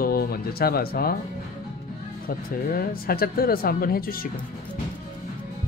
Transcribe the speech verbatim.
또 먼저 잡아서 커트를 살짝 들어서 한번 해주시고